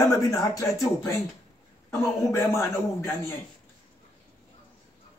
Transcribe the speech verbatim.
ama bi na atlete open ama wo be ma na wo dwane